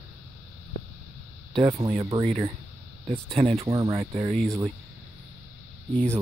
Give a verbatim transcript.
Definitely a breeder. That's a ten inch worm right there, easily. Easily.